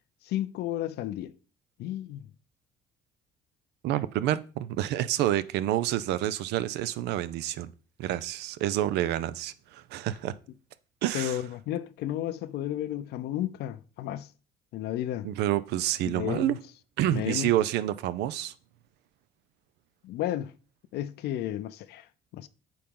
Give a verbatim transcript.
Cinco horas al día. Y No, lo primero, eso de que no uses las redes sociales es una bendición. Gracias. Es doble ganancia. pero imagínate que no vas a poder ver jamás, nunca, jamás en la vida. Pero pues sí, lo malo. Memes, Y sigo memes. siendo famoso. Bueno, es que no sé, no sé.